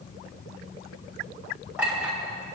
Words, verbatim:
(no speech)